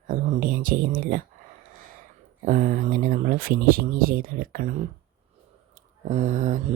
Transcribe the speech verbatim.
അതുകൊണ്ട് ഞാൻ ചെയ്യുന്നില്ല. അങ്ങനെ നമ്മൾ ഫിനിഷിങ് ചെയ്തെടുക്കണം.